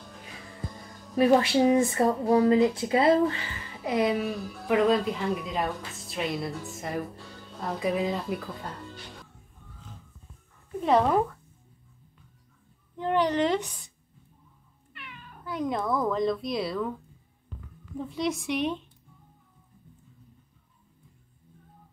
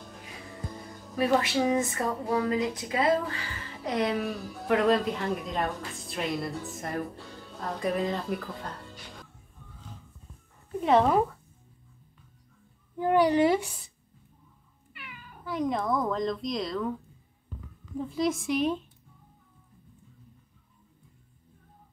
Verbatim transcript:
My washing's got one minute to go, um, but I won't be hanging it out because it's raining, so I'll go in and have my cuppa. Hello? You alright, Luce? I know, I love you. Love Lucy.